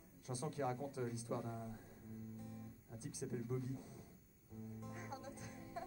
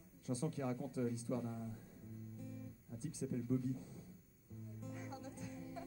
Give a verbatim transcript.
Chanson qui raconte l'histoire d'un un type qui s'appelle Bobby.